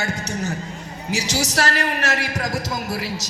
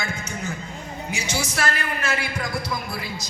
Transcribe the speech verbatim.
నడుపుతున్నారు. మీరు చూస్తూనే ఉన్నారు ఈ ప్రభుత్వం గురించి.